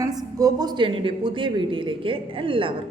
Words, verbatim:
ഗോപൂസ് ജേണിയുടെ പുതിയ വീഡിയോയിലേക്ക് എല്ലാവർക്കും